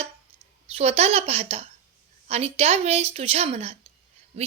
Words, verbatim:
स्वतःला पाहता आणि त्यावेळेस तुझ्या मनात